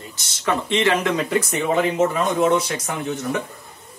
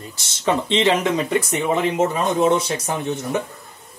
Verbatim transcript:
കണ്ടോ ഈ രണ്ട് മെട്രിക്സ് വളരെ ഇമ്പോർട്ടന്റ് ആണ്. ഒരുപാട് വർഷം എക്സാമിന് ചോദിച്ചിട്ടുണ്ട്.